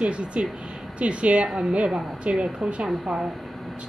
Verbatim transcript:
就是这这些呃没有办法，这个抠像的话。